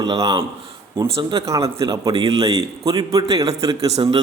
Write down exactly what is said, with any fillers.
கொள்ளலாம். முன் சென்ற காலத்தில் அப்படி இல்லை. குறிப்பிட்ட இடத்திற்கு சென்று